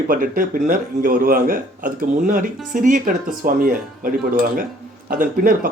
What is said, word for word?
வழிபட்டுட்டு பின்னர் இங்கே வருவாங்க. அதுக்கு முன்னாடி சிறிய கடத்த சுவாமியை வழிபடுவாங்க. அதன் பின்னர்